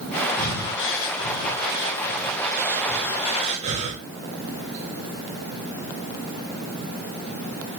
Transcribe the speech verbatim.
(no speech)